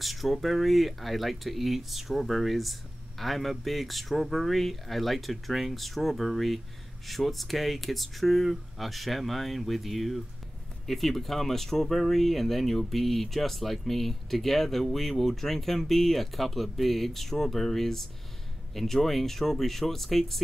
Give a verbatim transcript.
strawberry. I like to eat strawberries. I'm a big strawberry. I like to drink strawberry shortcake. It's true. I'll share mine with you. If you become a strawberry, and then you'll be just like me. Together we will drink and be a couple of big strawberries, enjoying strawberry shortcake.